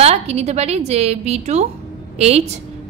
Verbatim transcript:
কি নিতে পারি যে বি টু এইচ